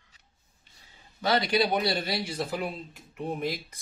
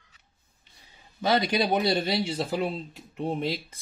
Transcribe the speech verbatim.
بعد كده بقول لي arrange the following to make